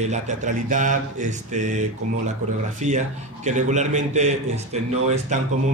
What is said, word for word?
La teatralidad, este, como la coreografía, que regularmente este, no es tan común.